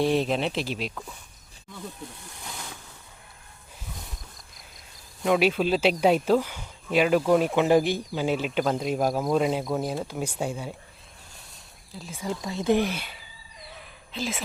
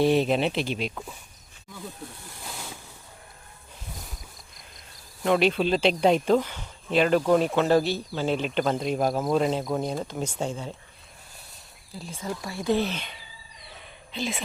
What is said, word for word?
ಬೇಗನೆ ತೆಗಿಬೇಕು. ನೋಡಿ ಫುಲ್ಲು ತೆಗೆದಾಯಿತು. ಎರಡು ಗೋಣಿ ಕೊಂಡೋಗಿ ಮನೆಯಲ್ಲಿಟ್ಟು ಬಂದರು. ಇವಾಗ ಮೂರನೇ ಗೋಣಿಯನ್ನು ತುಂಬಿಸ್ತಾ ಇದ್ದಾರೆ. ಇಲ್ಲಿ ಸ್ವಲ್ಪ ಇದೆ, ಇಲ್ಲಿ